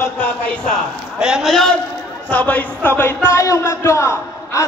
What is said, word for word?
magkakaisa. Kaya ngayon, sabay-sabay tayong magdua.